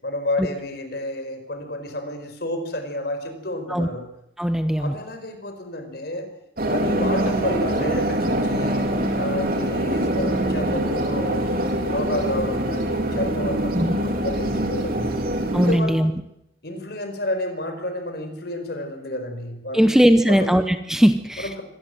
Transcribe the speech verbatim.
మనం వాడేవి అంటే కొన్ని కొన్ని సంబంధించి సోప్స్ అని అలా చెప్తూ అవును. ఉంటున్నారు. అవునండి. అవును. అవెలాగైపోతుందంటే అది వాడటం వల్ల సైడ్ ఎఫెక్ట్స్ వచ్చి ఆహ్, ఈ సంబంధించి చర్మము రోగాలు రావడం, చర్మం అంతా అది ఇంకా అవునండి. మనం అవును. ఇన్‌ఫ్లుయెన్సర్ అనే మాటలోనే మనం ఇన్‌ఫ్లుయెన్సర్ అని ఉంది గదండీ! వాళ్ళ గురించి ఇన్‌ఫ్లుయెన్స్ అనేది చెప్పుకోవాలంటే అవునండి. మనం క